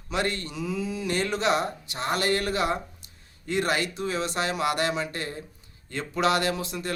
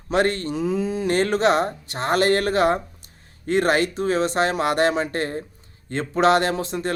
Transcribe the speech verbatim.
మరి ఇన్నేళ్ళుగా చాలా ఏళ్ళుగా ఈ రైతు వ్యవసాయం ఆదాయం అంటే ఎప్పుడు ఆదాయం వస్తుంది